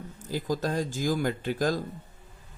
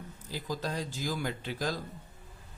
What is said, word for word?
एक होता है जियोमेट्रिकल